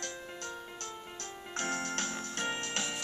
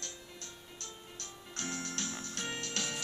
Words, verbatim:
(no speech)